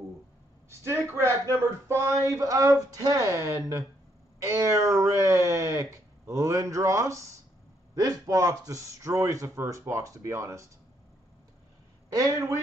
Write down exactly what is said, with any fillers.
Stick rack number five of ten, Eric Lindros. This box destroys the first box, to be honest. And in week